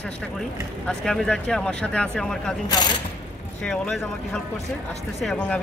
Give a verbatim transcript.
চেষ্টা করি। আজকে আমি যাচ্ছি, আমার সাথে আছে আমার কাজিন যাবে, সে অলওয়েজ আমাকে হেল্প করছে আসতেছে এবং আমি